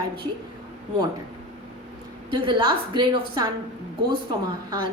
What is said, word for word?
she wanted. Till the last grain of sand goes from her hand,